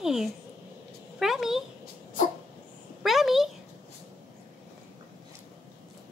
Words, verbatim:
Hey, Remy. Remy.